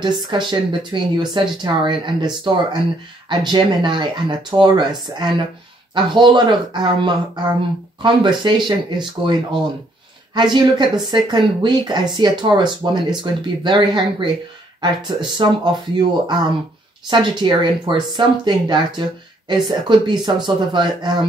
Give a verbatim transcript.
discussion between you, Sagittarius, and the store and a Gemini and a Taurus, and a whole lot of um, um, conversation is going on. As you look at the second week, I see a Taurus woman is going to be very angry at some of you um, Sagittarian for something that is could be some sort of a um,